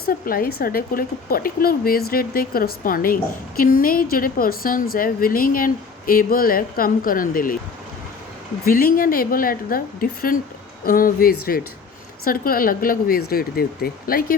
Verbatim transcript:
Supply ਸਾਡੇ ਕੋਲ ਇੱਕ ਪਰਟੀਕੂਲਰ ਵੇਜ ਰੇਟ ਦੇ ਕਰਸਪੋਂਡਿੰਗ ਕਿੰਨੇ ਜਿਹੜੇ ਪਰਸਨਸ ਹੈ ਵਿਲਿੰਗ ਐਂਡ ਏਬਲ ਹੈ ਕੰਮ ਕਰਨ ਦੇ ਲਈ, willing and able at the different veg rate ਸਾਡੇ ਕੋਲ ਅਲੱਗ ਅਲੱਗ ਵੇਜ ਰੇਟ ਦੇ ਉੱਤੇ। ਲਾਈਕ